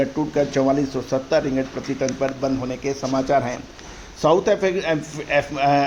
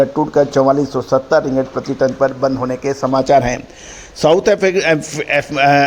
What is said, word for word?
टूटकर चौवालीस सौ सत्तर रिंगट प्रति टन पर बंद होने के समाचार हैं। साउथ